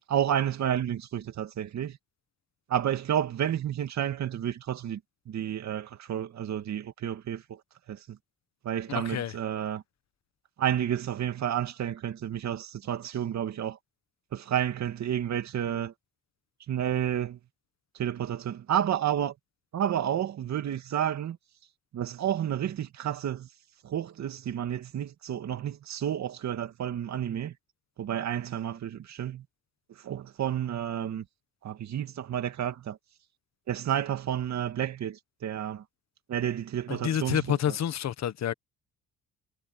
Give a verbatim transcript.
Auch eines meiner Lieblingsfrüchte tatsächlich. Aber ich glaube, wenn ich mich entscheiden könnte, würde ich trotzdem die, die äh, Control, also die O P O P-Frucht essen. Weil ich damit Okay. äh, einiges auf jeden Fall anstellen könnte, mich aus Situationen, glaube ich, auch befreien könnte, irgendwelche schnell Teleportation. Aber, aber, aber auch würde ich sagen, was auch eine richtig krasse Frucht ist, die man jetzt nicht so, noch nicht so oft gehört hat, vor allem im Anime, wobei ein, zwei Mal bestimmt, die Frucht von, ähm, ah, wie hieß doch mal der Charakter? Der Sniper von äh, Blackbeard, der, der, der die Diese Teleportationsfrucht hat. Teleportationsfrucht hat, ja.